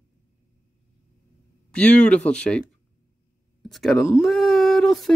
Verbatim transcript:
Beautiful shape. It's got a little thing.